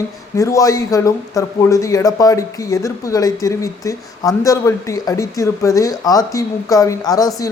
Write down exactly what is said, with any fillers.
நிர்வாகிகளும் தற்பொழுது எடப்பாடிக்கு எதிர்ப்புகளை தெரிவித்து அந்தர்வல்ட்டி அடித்திருப்பது அதிமுகவின் அரசியல்